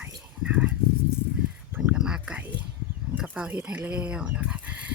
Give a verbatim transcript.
นะคะเพิ่นก็มาไก่กระเป๋าเฮ็ดให้แล้วนะคะ